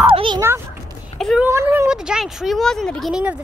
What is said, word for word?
Okay, now, if you were wondering what the giant tree was in the beginning of the